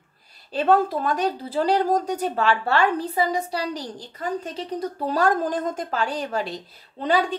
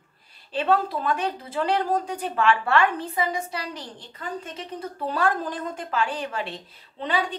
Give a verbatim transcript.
এবং তোমাদের দুজনের মধ্যে যে বারবার মিসআন্ডারস্ট্যান্ডিং, এখান থেকে কিন্তু তোমার মনে হতে পারে এবারে ওনার দিকে